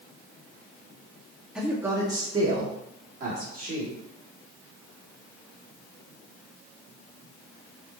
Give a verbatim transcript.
"Have you got it still?" asked she.